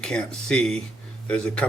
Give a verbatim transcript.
can't see, there's a couple